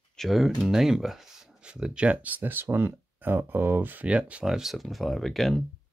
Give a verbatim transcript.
Joe Namath for the Jets. This one out of, yeah, five seven five again.